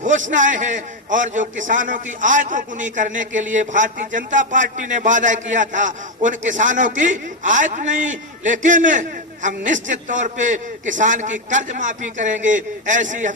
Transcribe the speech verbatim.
घोषणाएं हैं और जो किसानों की आय दोगुनी करने के लिए भारतीय जनता पार्टी ने वादा किया था, उन किसानों की आय नहीं, लेकिन हम निश्चित तौर पे किसान की कर्ज माफी करेंगे, ऐसी